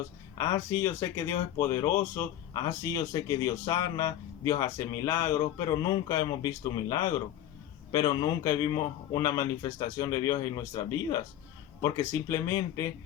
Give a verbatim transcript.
Ah, sí, yo sé que Dios es poderoso. Ah, sí, yo sé que Dios sana, Dios hace milagros, pero nunca hemos visto un milagro. Pero nunca vimos una manifestación de Dios en nuestras vidas, porque simplemente